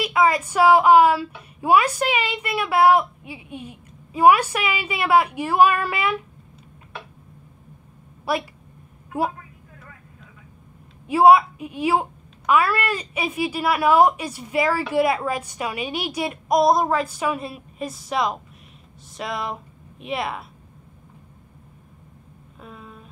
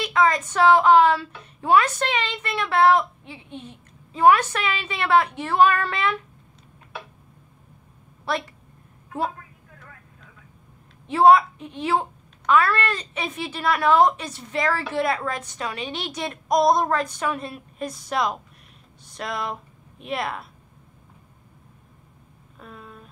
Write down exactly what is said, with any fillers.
Alright, so, um, you want to say anything about, you, you, you want to say anything about you, Iron Man? Like, you, want, you are, you, Iron Man, if you did not know, is very good at redstone, and he did all the redstone in himself. So, yeah. Uh,